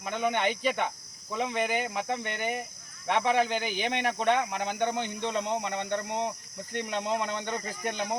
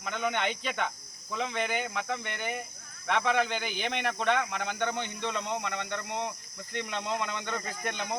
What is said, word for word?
మనలోని ఐక్యత, కులం వేరే, మతం వేరే, వ్యాపారాలు వేరే, ఏమైనా కూడా మనమందరము హిందువులము, మనమందరము ముస్లింలము, మనమందరము క్రిస్టియన్లము.